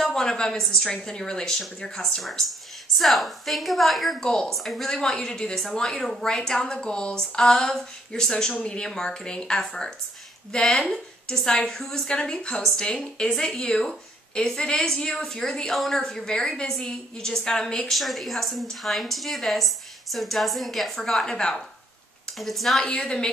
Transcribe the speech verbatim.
One of them is to strengthen your relationship with your customers. So think about your goals. I really want you to do this. I want you to write down the goals of your social media marketing efforts. Then decide who's going to be posting. Is it you? If it is you, if you're the owner, if you're very busy, you just got to make sure that you have some time to do this so it doesn't get forgotten about. If it's not you, then make